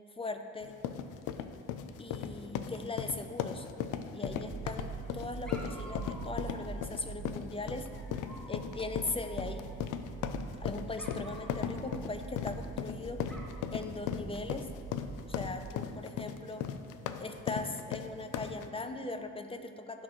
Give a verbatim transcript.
fuerte y que es la de seguros, y ahí están todas las oficinas de todas las organizaciones mundiales, eh, tienen sede ahí. Es un país supremamente rico, es un país que está construido en dos niveles. O sea, tú por ejemplo estás en una calle andando y de repente te toca